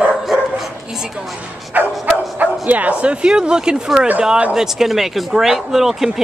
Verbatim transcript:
easygoing. Yeah, so if you're looking for a dog that's going to make a great little companion,